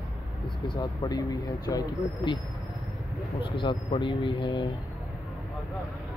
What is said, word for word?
इसके साथ पड़ी हुई है चाय की पत्ती, उसके साथ पड़ी हुई है